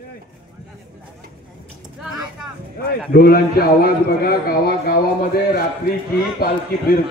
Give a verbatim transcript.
डोलांचे आवाज बघा, गावा गावामध्ये रात्रीची पालखी फिरते.